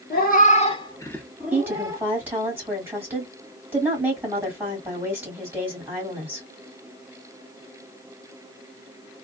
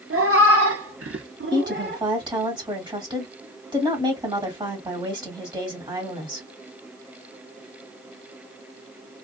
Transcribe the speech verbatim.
He to whom five talents were entrusted did not make them other five by wasting his days in idleness.